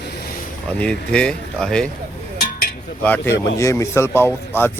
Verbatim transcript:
आणि इथे आहे काठे म्हणजे मिसळ पाव आज